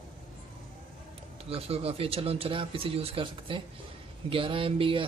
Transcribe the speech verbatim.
तो दोस्तों काफ़ी अच्छा लॉन्चर है, आप इसे यूज़ कर सकते हैं। ग्यारह एम बी का